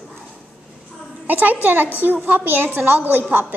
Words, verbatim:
I typed in a cute puppy and it's an ugly puppy.